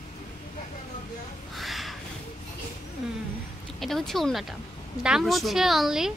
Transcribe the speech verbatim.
এটা হচ্ছে ওড়নাটা, দাম হচ্ছে অনলি